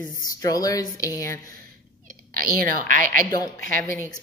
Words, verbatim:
strollers, and you know, I, I don't have any experience